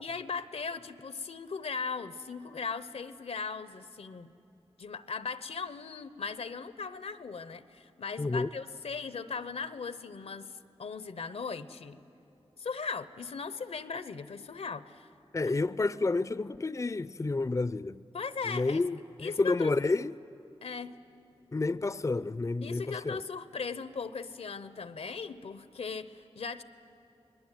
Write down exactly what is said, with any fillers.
E aí bateu tipo cinco graus, cinco graus, seis graus, assim. De, ma- ah, batia um, mas aí eu não tava na rua, né? Mas Uhum. bateu seis, eu tava na rua, assim, umas onze da noite. Surreal. Isso não se vê em Brasília, foi surreal. É, eu particularmente eu nunca peguei frio em Brasília. Pois é, é isso, Nem, nem isso que quando eu eu tô. morei, É, nem passando, nem, nem isso que eu tô passeando. surpresa um pouco esse ano também, porque já